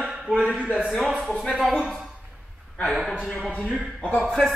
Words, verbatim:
pour le début de la séance pour se mettre en route. Allez, on continue, on continue. Encore treize